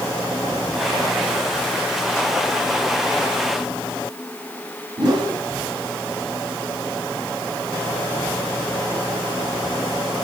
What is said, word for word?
(no speech)